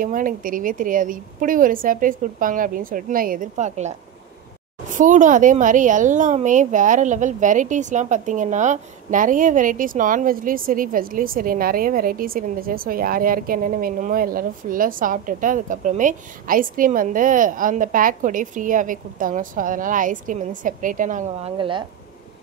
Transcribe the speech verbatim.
எனக்கு தெரியவே தெரியாது, இப்படி ஒரு சர்ப்ரைஸ் கொடுப்பாங்க அப்படின்னு சொல்லிட்டு நான் எதிர்பார்க்கல. ஃபுட்டும் அதே மாதிரி எல்லாமே வேறு லெவல். வெரைட்டிஸ்லாம் பார்த்திங்கன்னா நிறைய வெரைட்டிஸ், நான்வெஜ்லேயும் சரி வெஜ்லேயும் சரி நிறைய வெரைட்டிஸ் இருந்துச்சு. ஸோ யார் யாருக்கு என்னென்ன வேணுமோ எல்லோரும் ஃபுல்லாக சாப்பிட்டுட்டு அதுக்கப்புறமே ஐஸ்கிரீம் வந்து அந்த பேக்கோடய ஃப்ரீயாகவே கொடுத்தாங்க. ஸோ அதனால் ஐஸ்கிரீம் வந்து செப்ரேட்டாக நாங்கள் வாங்கலை.